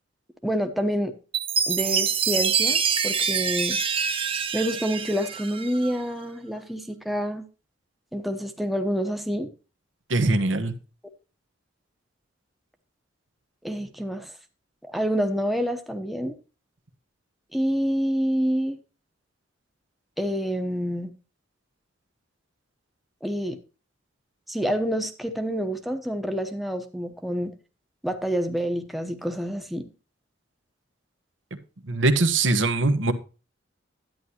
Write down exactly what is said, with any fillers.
Bueno, también de ciencia, porque me gusta mucho la astronomía, la física, entonces tengo algunos así. Qué genial. Eh, ¿qué más? Algunas novelas también. Y, em, y sí, algunos que también me gustan son relacionados como con batallas bélicas y cosas así. De hecho, sí, son muy, muy